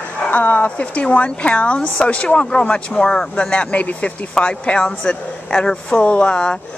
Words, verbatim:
Uh, fifty-one pounds, so she won't grow much more than that, maybe fifty-five pounds at, at her full uh,